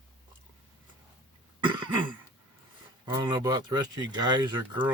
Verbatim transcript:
I don't know about the rest of you guys or girls.